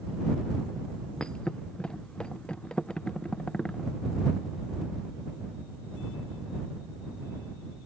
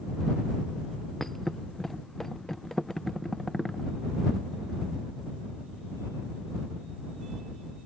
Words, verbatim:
(no speech)